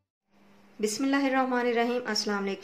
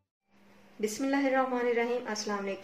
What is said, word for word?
बिस्मिल्लाहिर्रहमानिर्रहीम। अस्सलाम वालेकुम।